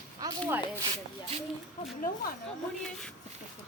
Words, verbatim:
အားကိုရတယ်တကယ်ကြီးอ่ะဟုတ်လုံးဝနော်ဘုန်းကြီး